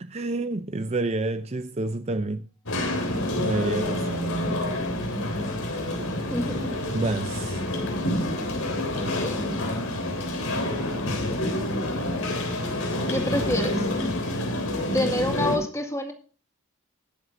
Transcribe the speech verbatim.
Isso aí é chistoso também. Mas, mas, ¿Qué prefieres? ¿Tener una voz que suene